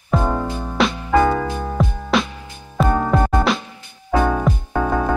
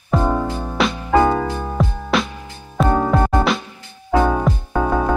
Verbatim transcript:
(no speech)